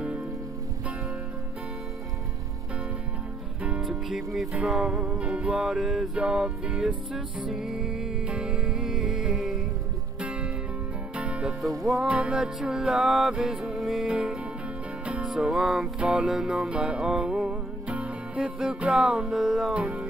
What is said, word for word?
to keep me from what is obvious to see, that the one that you love isn't me. So I'm falling on my own, hit the ground alone.